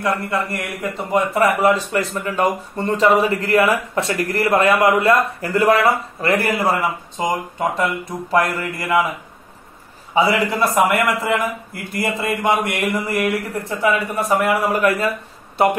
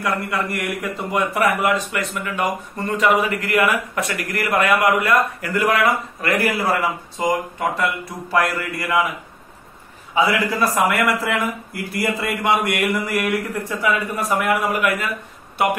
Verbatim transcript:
കറങ്ങി കറങ്ങി എയിലേക്ക് എത്തുമ്പോൾ എത്ര ആംഗുലാർ ഡിസ്പ്ലേസ്മെന്റ് ഉണ്ടാവും? മുന്നൂറ്റി അറുപത് ഡിഗ്രിയാണ്. പക്ഷെ ഡിഗ്രിയിൽ പറയാൻ പാടില്ല, എന്തിൽ പറയണം? റേഡിയനിൽ പറയണം. So total two pi radian ആണ്. അതിനെടുക്കുന്ന സമയം എത്രയാണ്? ഈ ടി എത്രയായിട്ട് മാറും? എയിൽ നിന്ന് എയിലേക്ക് തിരിച്ചെത്താൻ എടുക്കുന്ന സമയമാണ് നമ്മൾ കഴിഞ്ഞ ടോപ്പിക്